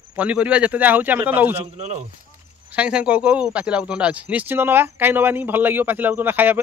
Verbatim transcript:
पनीपरिया जिते जहाँ हूँ आम तो नौ सागे सागे कौ कौ पाचिला अमृतभंडा अच्छी निश्चिंत नवा कहीं नवानी भल लगे पाचिला अमृतभंडा खाया।